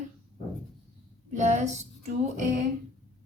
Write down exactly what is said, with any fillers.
plus two A